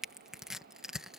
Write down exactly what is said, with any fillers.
(no speech)